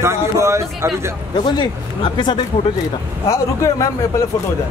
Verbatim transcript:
Thank you boys. अभी देखो जी आपके साथ एक फोटो चाहिए था। हाँ रुको मैम पहले फोटो हो जाए।